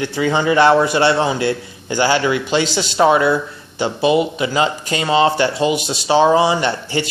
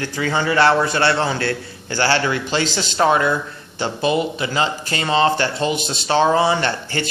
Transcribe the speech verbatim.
The three hundred hours that I've owned it is I had to replace the starter, the bolt, the nut came off that holds the star on, that hits